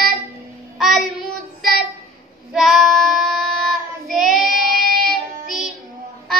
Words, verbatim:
المدثر